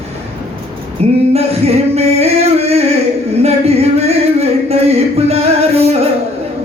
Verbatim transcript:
नखमे नडीवे नहीं प्लारो